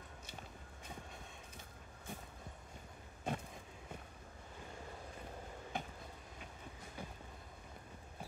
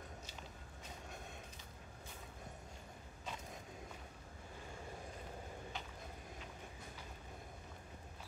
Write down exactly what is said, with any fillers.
(no speech)